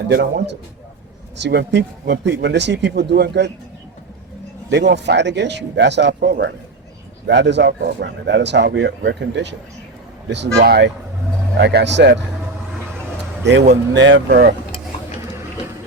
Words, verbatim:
They don't want to. See, when people when people when they see people doing good, they're gonna fight against you. That's our programming. That is our programming. That is how we're we're conditioned. This is why, like I said, they will never